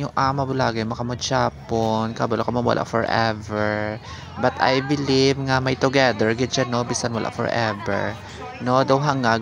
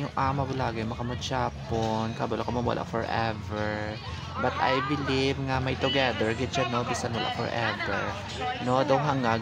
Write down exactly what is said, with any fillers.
Yung ama bulagi makamutsyapon, kabalo ka mawala forever. But I believe nga may together, gid siya no, bisan wala forever. No, daw hangag